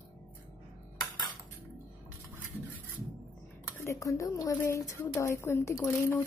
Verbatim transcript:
देखो तो मुझे सब दही को एमती गोल नौ